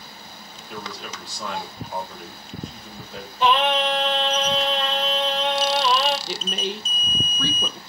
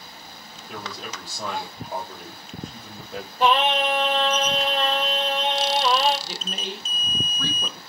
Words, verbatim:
There was every sign of poverty, even with that. Oh! It may frequently